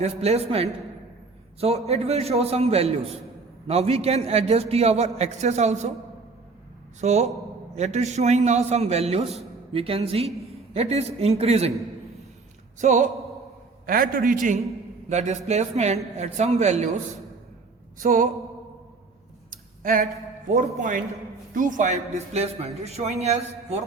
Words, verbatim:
displacement, so it will show some values. Now we can adjust our axis also. So it is showing now some values. We can see it is increasing. So at reaching the displacement at some values, so at four point two five displacement is showing as four